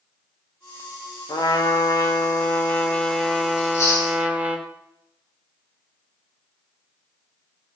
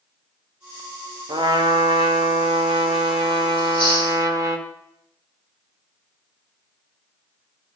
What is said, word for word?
(no speech)